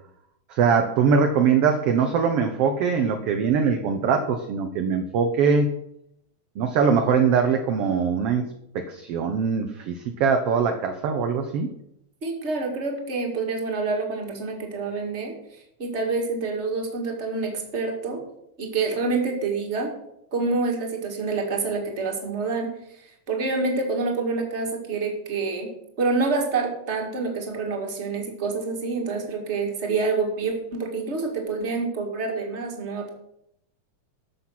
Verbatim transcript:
O sea, tú me recomiendas que no solo me enfoque en lo que viene en el contrato, sino que me enfoque, no sé, a lo mejor en darle como una inspección física a toda la casa o algo así. Sí, claro, creo que podrías, bueno, hablarlo con la persona que te va a vender y tal vez entre los dos contratar un experto y que realmente te diga cómo es la situación de la casa a la que te vas a mudar. Porque obviamente cuando uno compra una casa quiere que, bueno, no gastar tanto en lo que son renovaciones y cosas así, entonces creo que sería algo bien, porque incluso te podrían cobrar de más, ¿no?